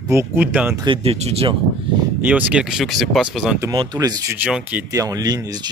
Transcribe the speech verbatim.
beaucoup d'entrées d'étudiants. Il y a aussi quelque chose qui se passe présentement. Tous les étudiants qui étaient en ligne, les étudiants